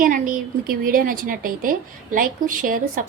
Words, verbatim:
ఓకేనండి, మీకు ఈ వీడియో నచ్చినట్టయితే లైక్, షేర్, సబ్స్క్రైబ్